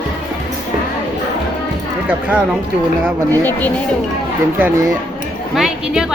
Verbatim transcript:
นี่กับข้าวน้องจูนนะครับวันนี้จะกินให้ดูกินแค่นี้ไม่กินเยอะกว่า